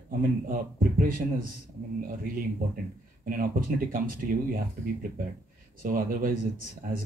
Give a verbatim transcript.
I mean, uh, preparation is, I mean, uh, really important. When an opportunity comes to you, you have to be prepared. So otherwise, it's as